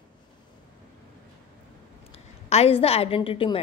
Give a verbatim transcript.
I is the identity matter.